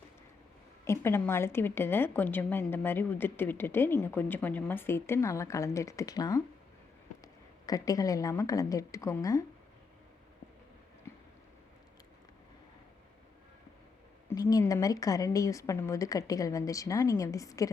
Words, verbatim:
இப்போ நம்ம அழுத்தி விட்டதை கொஞ்சமாக இந்த மாதிரி உதிர்த்து விட்டுட்டு நீங்கள் கொஞ்சம் கொஞ்சமாக சேர்த்து நல்லா கலந்து எடுத்துக்கலாம். கட்டிகள் இல்லாமல் கலந்து எடுத்துக்கோங்க. நீங்கள் இந்த மாதிரி கரண்டி யூஸ் பண்ணும்போது கட்டிகள் வந்துச்சுன்னா நீங்கள் விஸ்கர்